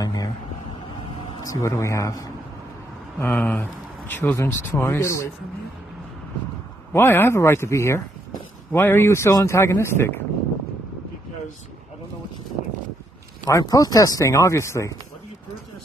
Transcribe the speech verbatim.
I'm here. Let's see, what do we have? Uh, children's toys. Can you get away from me? Why? I have a right to be here. Why are you so antagonistic? Because I don't know what you're doing. I'm protesting, obviously.